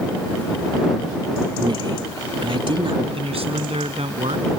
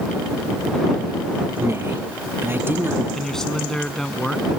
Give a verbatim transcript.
Wait, and I didn't know. And your cylinder don't work?